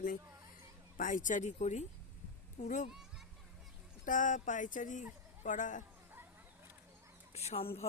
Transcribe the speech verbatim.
পাইচারি করি, পুরোটা পাইচারি করা সম্ভব